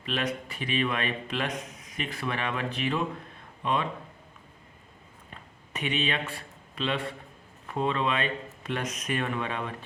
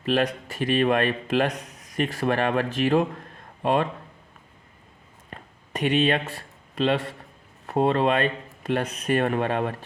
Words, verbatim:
plus three Y plus six बराबर zero और three x plus four Y plus seven बराबर